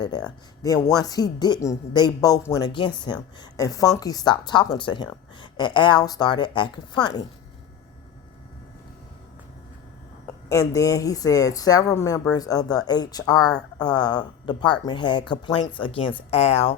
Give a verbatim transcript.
there. Then once he didn't, they both went against him. And Funky stopped talking to him. And Al started acting funny. And then he said several members of the H R uh, department had complaints against Al